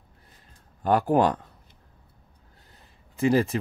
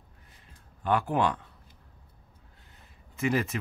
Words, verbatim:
Acum, țineți